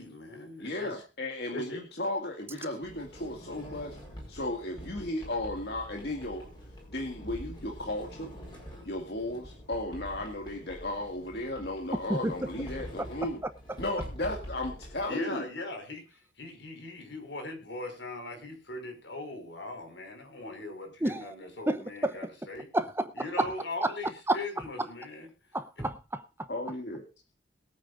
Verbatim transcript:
man. It's yes, just, and, and when you talk, because we've been taught so much, so if you hear, oh, nah, and then your, then when you, your culture, your voice, oh, no, nah, I know they think, oh, over there, no, no, oh, don't believe that. Mm. No, that, I'm telling yeah, you. Yeah, yeah, he, he, he, he, he, well, his voice sounds like he's pretty old. Oh, man, I don't want to hear what this old man got to say. You know, all these stigmas, man. Oh, yeah.